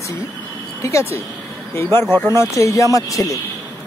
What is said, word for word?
ঠিক আছে, এইবার ঘটনা হচ্ছে এই যে আমার ছেলে